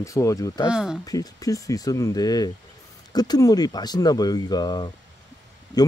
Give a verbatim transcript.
추워가지고 딸 필 수 응. 있었는데 끄트물이 맛있나봐 여기가.